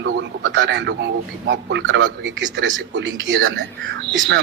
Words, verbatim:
लोग उनको बता रहे हैं लोगों को कि मॉक पोल करवा करके किस तरह से पोलिंग किए जाना है। इसमें